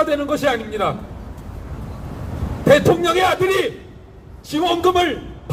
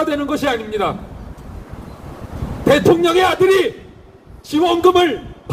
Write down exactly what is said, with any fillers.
되는 것이 아닙니다. 대통령의 아들이 지원금을